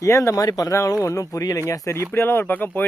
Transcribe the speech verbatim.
ஏன் இந்த மாதிரி பண்ணுறாங்களும் ஒன்றும் புரியலைங்க. சரி இப்படியெல்லாம் ஒரு பக்கம் போய்